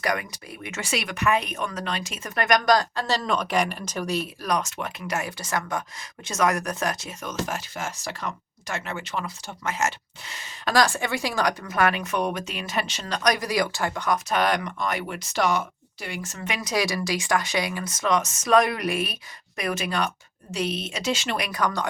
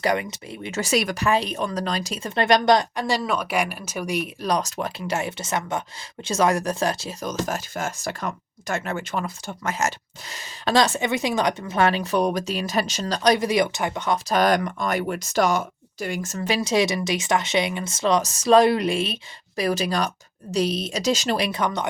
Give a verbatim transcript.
going to be. We'd receive a pay on the nineteenth of November and then not again until the last working day of December, which is either the thirtieth or the thirty-first. I can't don't know which one off the top of my head. And that's everything that I've been planning for, with the intention that over the October half term I would start doing some Vinted and destashing and start slowly building up the additional income that